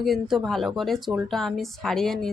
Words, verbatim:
কিন্তু ভালো করে চুলটা আমি ছাড়িয়ে নি